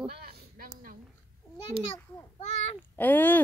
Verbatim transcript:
Đang nóng. Ừ.